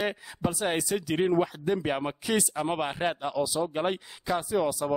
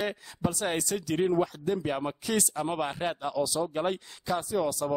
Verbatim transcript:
balse aysan jirin wax dembi ama kiis ama baaraad ah oo soo galay kaasi oo sabab